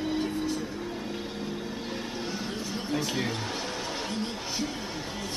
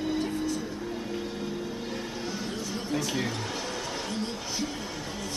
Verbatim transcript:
Thank you.